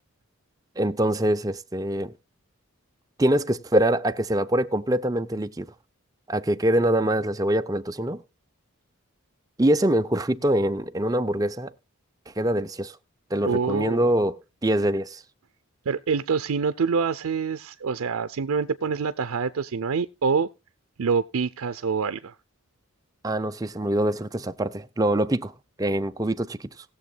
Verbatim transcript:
Entonces, este, tienes que esperar a que se evapore completamente el líquido, a que quede nada más la cebolla con el tocino. Y ese menjurjito en, en una hamburguesa queda delicioso. Te lo Oh, recomiendo diez de diez. pero el tocino tú lo haces, o sea, simplemente pones la tajada de tocino ahí o lo picas o algo. Ah, no, sí, se me olvidó decirte esa parte. Lo, lo pico en cubitos chiquitos.